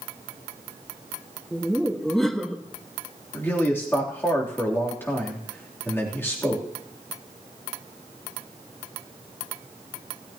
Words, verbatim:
Ooh. Argelius thought hard for a long time, and then he spoke.